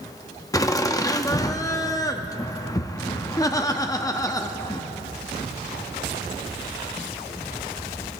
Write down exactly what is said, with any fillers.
(no speech)